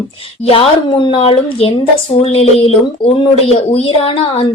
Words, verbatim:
யார் முன்னாலும் எந்த சூழ்நிலையிலும் உன்னுடைய உயிரான அந்த